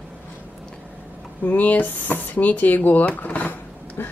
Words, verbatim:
не с нити иголок.